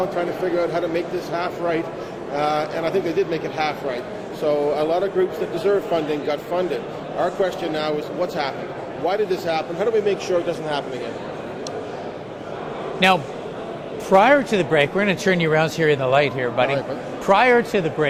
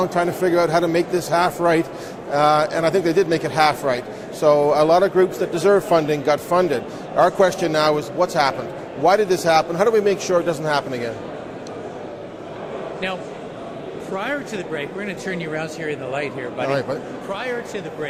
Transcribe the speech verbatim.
Trying to figure out how to make this half right, uh, and I think they did make it half right. So a lot of groups that deserve funding got funded. Our question now is, what's happened? Why did this happen? How do we make sure it doesn't happen again? Now, prior to the break, we're going to turn you around so you're in the light here, buddy. Right, buddy. Prior to the break,